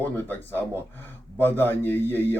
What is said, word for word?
Вони так само бадання є.